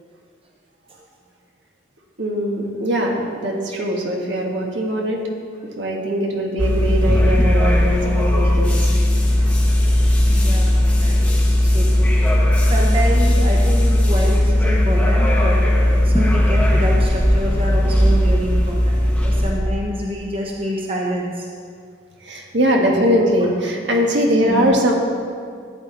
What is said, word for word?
Mm, yeah, that's true. So if you are working on it, so I think it will be a great idea for all these communities. Yeah, and it sometimes I think quality is important, but communicate without structures are also really important. Sometimes we just need silence. Yeah, definitely. And see, there are some